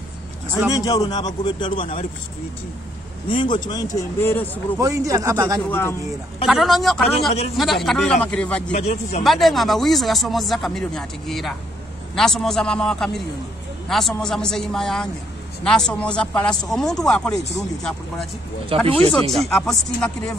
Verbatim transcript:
Ane njawulo n'abagoberera lubana bali ku street. Ningo chimanyi tembere sibulu point abagani kutegeera. Katono nnyo katono katono makerevaje. Mbadde ngamba wizo yasomoza kamilioni ategeera. Nasomoza mama wa kamilioni. Nasomoza muzeyima yanja. Nasomoza palaso. Omuntu bwakola ekirungi kya polikolati. Kati wizo ki apostinga kireva